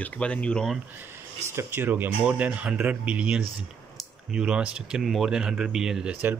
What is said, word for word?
उसके बाद neuron structure हो गया more than hundred billions neuron structure more than hundred billion होता है। सेल